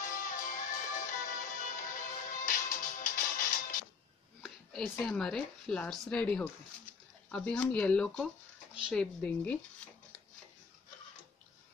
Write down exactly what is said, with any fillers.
ऐसे हमारे flowers ready हो गए। अभी हम येलो को शेप देंगे।